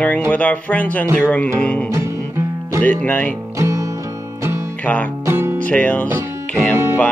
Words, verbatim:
With our friends under a moonlit night, cocktails, campfire.